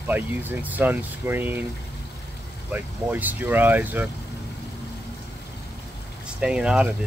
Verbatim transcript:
by using sunscreen, like moisturizer, staying out of this